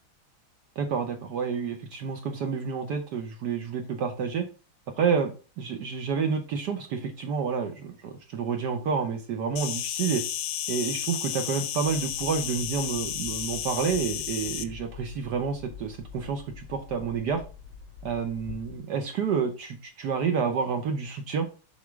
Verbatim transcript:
D'accord, d'accord. Ouais, oui, effectivement, c'est comme ça m'est venu en tête, heu, je voulais je voulais te le partager. Après, heu, j'ai j'ai j'avais une autre question parce qu'effectivement, voilà, je je je te le redis encore, hein, mais c'est vraiment difficile et et et je trouve que tu as quand même pas mal de courage de venir me me m'en parler et et et j'apprécie vraiment cette, cette confiance que tu portes à mon égard. Hem, est-ce que, heu, tu tu tu arrives à avoir un peu du soutien?